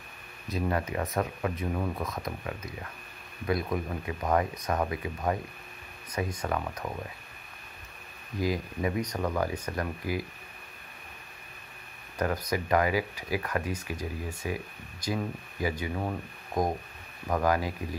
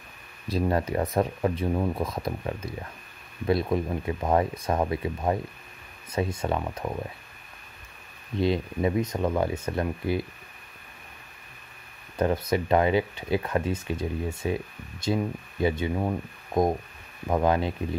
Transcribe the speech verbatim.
जिन्नाती असर और जुनून को ख़त्म कर दिया। बिल्कुल उनके भाई, सहाबे के भाई सही सलामत हो गए। ये नबी सल्लल्लाहु अलैहि वसल्लम की तरफ से डायरेक्ट एक हदीस के ज़रिए से जिन या जुनून को भगाने के लिए